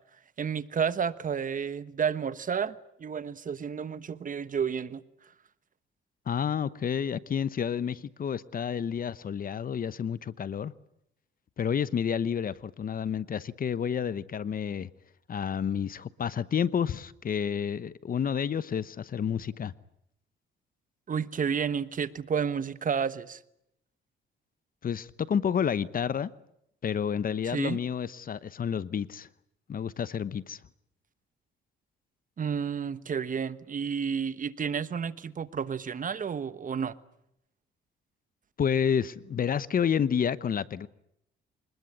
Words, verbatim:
En mi casa acabé de almorzar y bueno, está haciendo mucho frío y lloviendo. Ah, ok. Aquí en Ciudad de México está el día soleado y hace mucho calor, pero hoy es mi día libre, afortunadamente, así que voy a dedicarme a mis jo- pasatiempos, que uno de ellos es hacer música. Uy, qué bien, ¿y qué tipo de música haces? Pues toco un poco la guitarra, pero en realidad lo ¿Sí? mío es, a- son los beats. Me gusta hacer beats. Mm, qué bien. ¿Y, y tienes un equipo profesional o, o no? Pues verás que hoy en día con la tecnología